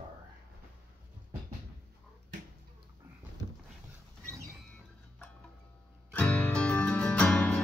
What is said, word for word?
(no speech)